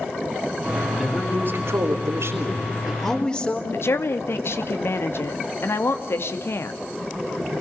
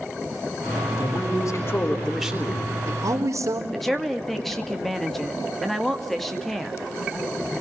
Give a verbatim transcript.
They want to lose control of the machine. Always selfish. Germany thinks she can manage it, and I won't say she can't.